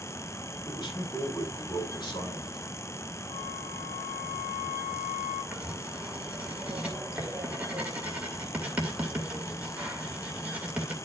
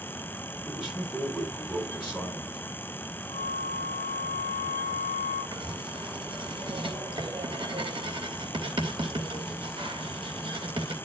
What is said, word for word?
It was from forward the boat had silent.